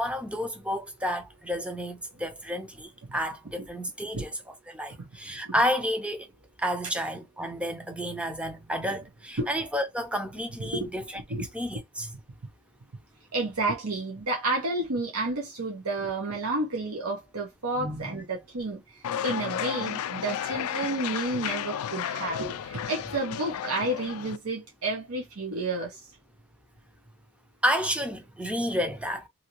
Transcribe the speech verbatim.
one of those books that resonates differently at different stages of your life. I read it as a child and then again as an adult, and it was a completely different experience. Exactly. The adult me understood the melancholy of the fox and the king in a way the children me never could have. It's a book I revisit every few years. I should reread that.